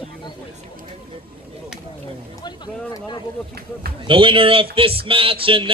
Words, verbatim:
The winner of this match and